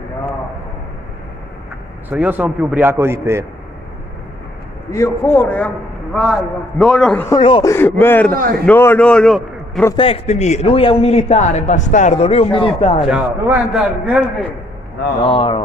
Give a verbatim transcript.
So io sono più ubriaco di te. Io cuore, vai, vai. No, no, no, no, merda. No, no, no. Protect me. Lui è un militare, bastardo. Lui è un Ciao. militare. Ciao. Dove andare? No, no, no.